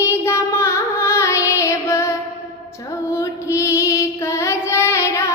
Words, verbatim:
गमाएब चौठी